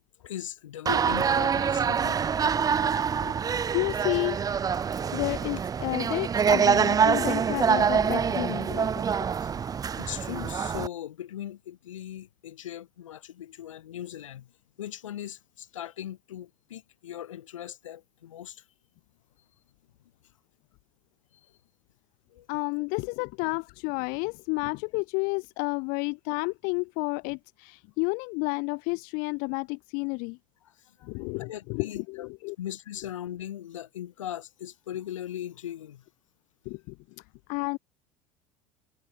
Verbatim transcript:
is developing countries. You see, there is uh, there Perché che la Danimarca si inizia l'accademia io, sono claro. That's true. So between Italy, Egypt, Machu Picchu, and New Zealand, which one is starting to pique your interest that the most? Um, this is a tough choice. Machu Picchu is uh, very tempting for its unique blend of history and dramatic scenery. I agree. The mystery surrounding the Incas is particularly intriguing. And